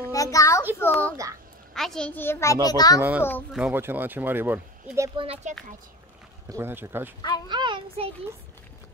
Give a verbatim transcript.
Pegar o fogo. A gente vai não, pegar o na, fogo. Não, vou te lá na tia Maria, bora. E depois na tia Cátia. Depois e... na tia Cátia? Ah, é, você disse.